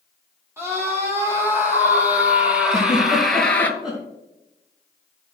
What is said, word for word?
(no speech)